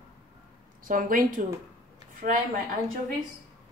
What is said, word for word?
So I'm going to fry my anchovies.